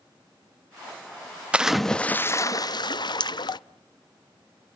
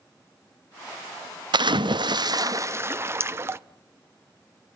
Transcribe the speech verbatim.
(no speech)